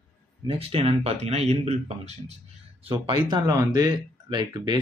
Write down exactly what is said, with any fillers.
Next என்னன்னு பார்த்தீங்கன்னா inbuilt functions. So பைத்தானில் வந்து லைக் பேஸ்